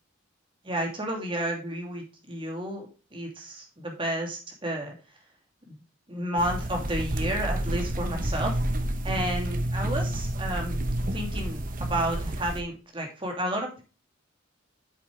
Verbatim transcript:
Yeah, I totally agree with you. It's the best uh, month of the year, at least for myself. And I was um, thinking about having, like, for a lot of